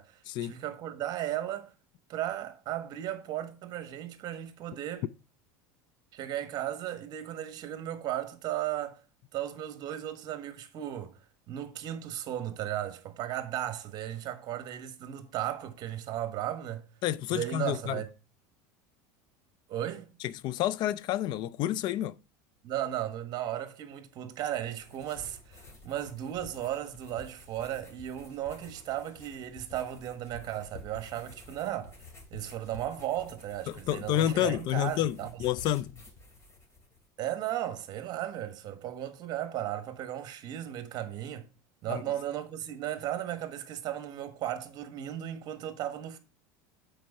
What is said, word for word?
Eu tive que Sim. acordar ela pra abrir a porta pra gente, pra gente poder chegar em casa. E daí quando a gente chega no meu quarto, tá, tá os meus dois outros amigos, tipo, no quinto sono, tá ligado? Tipo, apagadaço. Daí a gente acorda eles dando tapa, porque a gente tava bravo, né? Tá, expulsou de Daí, casa os nossa, caras. vai. Oi? Tinha que expulsar os caras de casa, meu. Loucura isso aí, meu. Não, não, no- na hora eu fiquei muito puto. Cara, a gente ficou umas, umas duas horas do lado de fora e eu não acreditava que eles estavam dentro da minha casa, sabe? Eu achava que, tipo, não, não, eles foram dar uma volta, tá ligado? Tô, Tipo, eles tô- ainda tô vão chegar jantando, em tô casa e jantando, tal. almoçando. É, não, sei lá, meu, eles foram pra algum outro lugar, pararam pra pegar um X no meio do caminho. Ah, Não, não, mas eu não consegui, não entrava na minha cabeça que eles estavam no meu quarto dormindo enquanto eu tava no